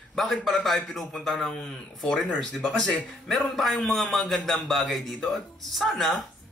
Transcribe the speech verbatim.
Bakit pala tayo pinupunta ng foreigners, di ba? Kasi meron tayong mga magandang bagay dito at sana